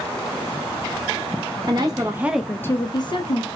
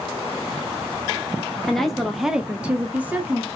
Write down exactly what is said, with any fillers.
A nice little headache or two would be soothing.